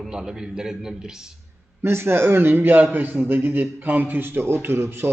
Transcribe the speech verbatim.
Bunlarla bilgiler edinebiliriz. Mesela örneğin bir arkadaşınızla gidip kampüste oturup